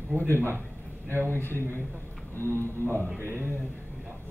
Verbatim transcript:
không có tiền mặt, đeo anh xin với um, mở cái